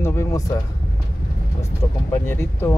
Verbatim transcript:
Nos vemos a nuestro compañerito